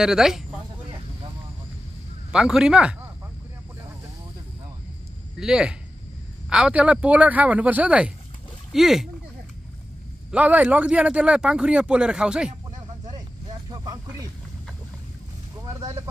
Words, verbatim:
अरे दाइ पाङखुरीमा ले अब त्यसलाई पोलेर खा भन्नुपर्छ है दाइ इ ल दाइ लगिदिएन त्यसलाई पाङखुरीमा पोलेर खाओस् है।